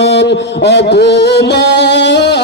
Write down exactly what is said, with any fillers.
অপমান